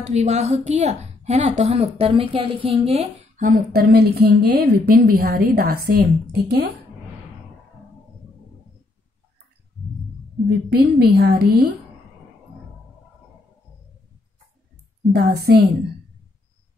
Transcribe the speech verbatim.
विवाह किया, है ना। तो हम उत्तर में क्या लिखेंगे, हम उत्तर में लिखेंगे विपिन बिहारी दासेन, ठीक है। विपिन बिहारी दासेन।